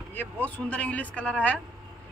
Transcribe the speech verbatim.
ये बहुत सुंदर इंग्लिश कलर है।